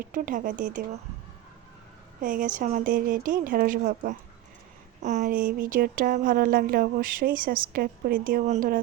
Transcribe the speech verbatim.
একটু ঢাকা দিয়ে দেব। হয়ে গেছে আমাদের রেডি ঢেঁড়স ভাপা। আর এই ভিডিওটা ভালো লাগলে অবশ্যই সাবস্ক্রাইব করে দিও বন্ধুরা।